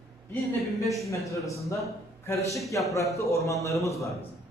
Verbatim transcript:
bin ile bin beş yüz metre arasında karışık yapraklı ormanlarımız var bizim.